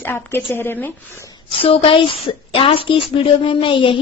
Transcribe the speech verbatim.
आपके चेहरे में। सो गाइस आज की इस वीडियो में मैं यही